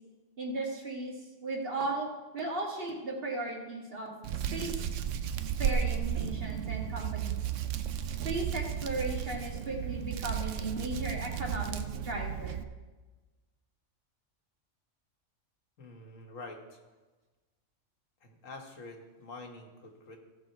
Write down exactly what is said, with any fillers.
industries with all will all shape the priorities of spacefaring nations and companies. Space exploration is quickly becoming a major economic driver. Mm, right. And asteroid mining could, cre-